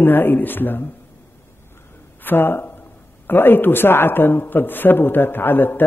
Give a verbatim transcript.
بناء الإسلام، فرأيت ساعة قد ثبتت على